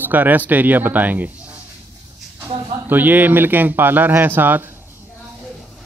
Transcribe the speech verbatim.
उसका rest area बताएंगे। तो ये मिल्किंग पार्लर है साथ,